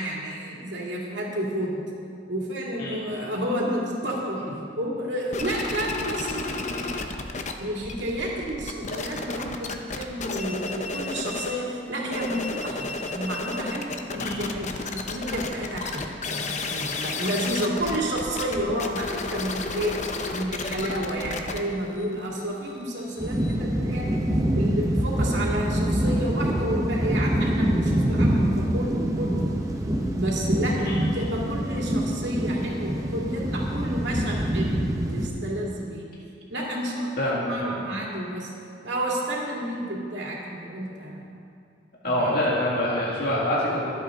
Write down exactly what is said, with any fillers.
يعني زي هات وخد، وفين هو التطور لا وحكايات المسلسلات كل شخصية لا هي معمولة لذيذة، كل شخصية واحدة كلمة أصلا في مسلسلات كده اللي بتفوكس على شخصية واحدة والباقي يعني احنا بنشوف العمل كله، بس لا بتبقى كل شخصية حلوة وبتطلع كل مشهد تستلذ بيه. لا مش عادي بس أو استنى اللينك بتاعك اللي انت اه لا لا لا شو ابعت لك